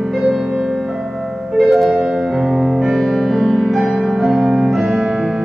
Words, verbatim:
(no speech)